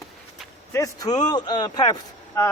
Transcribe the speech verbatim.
These two uh, pipes